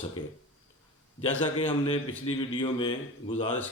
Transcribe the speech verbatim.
सके। जैसा कि हमने पिछली वीडियो में गुजारिश